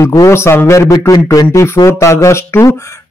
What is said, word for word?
go somewhere between twenty-fourth August to